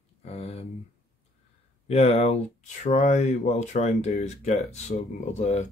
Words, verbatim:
Um, yeah, I'll try, what I'll try and do is get some other